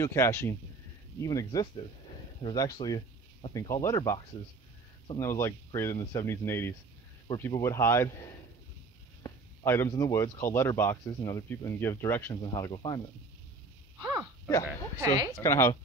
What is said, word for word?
geocaching even existed. There was actually a thing called letterboxes, something that was like created in the seventies and eighties, where people would hide items in the woods called letterboxes, and other people and give directions on how to go find them. Huh. Yeah. Okay. So it's kind of how